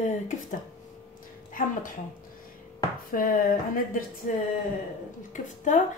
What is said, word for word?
كفته لحم مطحون. فانا درت الكفته